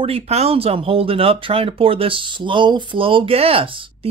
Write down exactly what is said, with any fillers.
forty pounds I'm holding up trying to pour this slow flow gas.